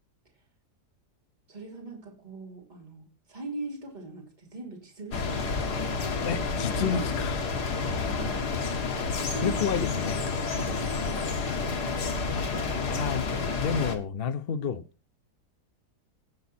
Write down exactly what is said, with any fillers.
それがなんかこうあのサイネージとかじゃなくて全部実物。え、実物か。それ怖いですね。あ、でもなるほど。